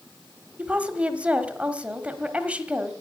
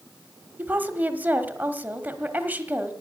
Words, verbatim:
You possibly observed also that wherever she goes,